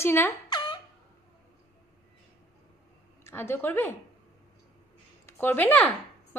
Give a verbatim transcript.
না আদৌ করবে করবে না